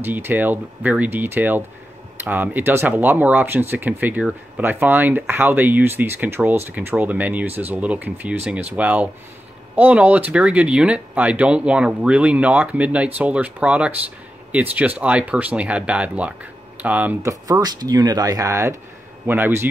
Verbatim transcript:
detailed, very detailed. Um, it does have a lot more options to configure, but I find how they use these controls to control the menus is a little confusing as well. All in all, it's a very good unit. I don't want to really knock Midnight Solar's products. It's just I personally had bad luck. Um, the first unit I had when I was using